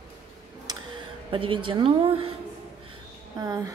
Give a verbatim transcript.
подведено.